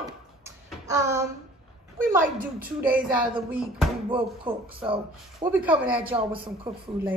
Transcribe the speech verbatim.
Um, we might do two days out of the week we will cook. So we'll be coming at y'all with some cooked food later.